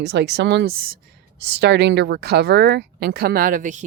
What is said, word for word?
It's like someone's starting to recover and come out of a